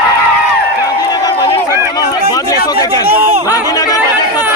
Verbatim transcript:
Gandhinagar budget સત્રમાં ભાગ લેશો કે કેમ? ગાંધીનગર બજેટ સત્ર